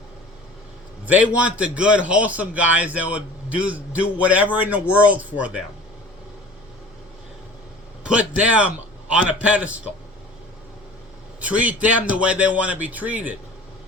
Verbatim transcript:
They want the good, wholesome guys that would do do whatever in the world for them. Put them on a pedestal. Treat them the way they want to be treated.